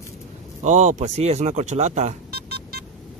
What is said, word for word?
Oh, pues sí, es una corcholata.